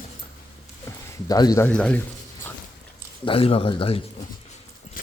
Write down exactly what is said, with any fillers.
난리 난리 난리 난리 바가지 난리.